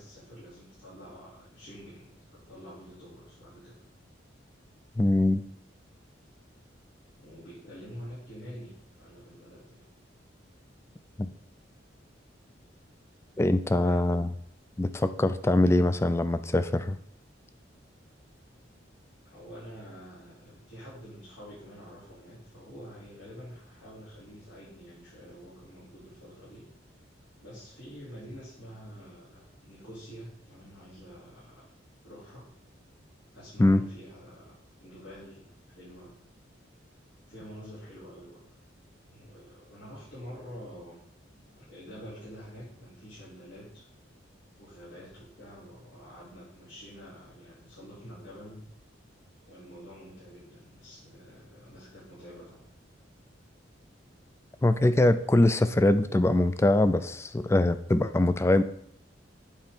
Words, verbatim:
السفر لازم تطلع شنجن، تطلع فيزا تخرج بعد كده. مم. وبيتكلموا هناك يوناني أغلب البلد. انت بتفكر تعمل ايه مثلا لما تسافر؟ هو أنا في حد من صحابي كمان أعرفه هناك، فهو يعني غالبا هحاول أخليه يساعدني يعني شوية لو هو كان موجود الفترة دي. بس في مدينة اسمها نيكوسيا كمان عايز أروحها. أسمع إن مم. فيها جبال حلوة، فيها مناظر حلوة أوي برضه. و- وأنا رحت مرة جبل كده هناك كان فيه شلالات وغابات وبتاع، وقعدنا اتمشينا يعني تسلقنا الجبل. والموضوع ممتع جدا، بس آه، بس كانت متعبة طبعا. هو كده كده كل السفريات بتبقى ممتعة، بس آه، بتبقى متعبة.